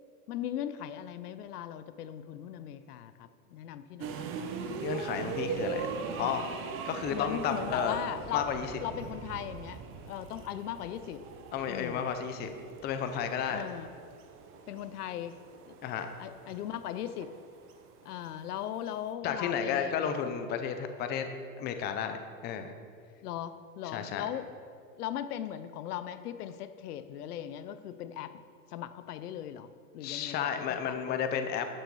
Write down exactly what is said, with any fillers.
มันมีเงื่อนไขอะไรไหมเวลาเราจะไปลงทุนหุ้นอเมริกาครับแนะนำพี่หน่อยเงื่อนไขของพี่คืออะไรอ๋อก็คือต้องต่ำมากกว่ายี่สิบเราเป็นคนไทยอย่างเงี้ยเออต้องอายุมากกว่ายี่สิบเอาอายุมากกว่ายี่สิบจะเป็นคนไทยก็ได้เป็นคนไทยอายุมากกว่ายี่สิบอ่าแล้วแล้วจากที่ไหนก็ก็ลงทุนประเทศประเทศอเมริกาได้เออหรอหรอแล้วแล้วมันเป็นเหมือนของเราไหมที่เป็นเซ็ตเทรดหรืออะไรอย่างเงี้ยก็คือเป็นแอปสมัครเข้าไปได้เลยหรอหรือยังไงใช่มันมันมันจะเป็นแอป